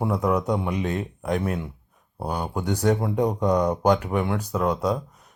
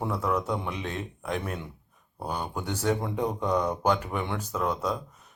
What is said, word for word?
పెట్టుకున్న తర్వాత మళ్ళీ ఐ మీన్ కొద్దిసేపు అంటే ఒక ఫార్టీ ఫైవ్ మినిట్స్ తర్వాత